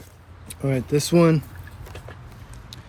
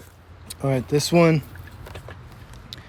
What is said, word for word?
All right, this one